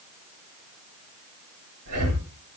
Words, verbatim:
(no speech)